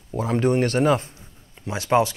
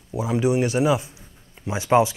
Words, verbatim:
What I'm doing is enough. My spouse